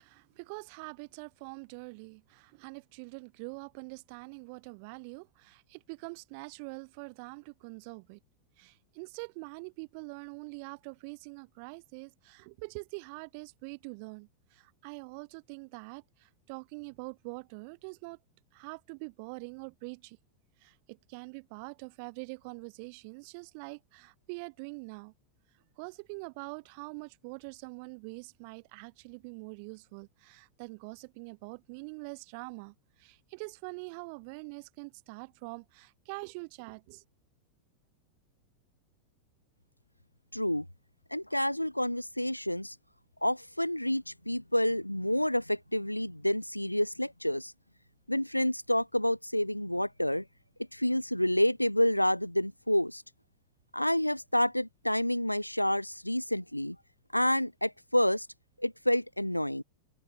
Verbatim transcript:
Because habits are formed early, and if children grow up understanding what a value, it becomes natural for them to conserve it. Instead, many people learn only after facing a crisis, which is the hardest way to learn. I also think that talking about water does not have to be boring or preachy. It can be part of everyday conversations, just like we are doing now. Gossiping about how much water someone wastes might actually be more useful than gossiping about meaningless drama. It is funny how awareness can start from casual chats. True, and casual conversations often reach people more effectively than serious lectures. When friends talk about saving water, it feels relatable rather than forced. I have started timing my showers recently, and at first it felt annoying.